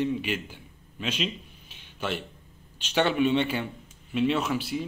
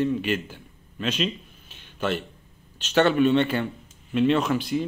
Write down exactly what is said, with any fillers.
جدا. ماشي. طيب تشتغل باليومية كام؟ من مية وخمسين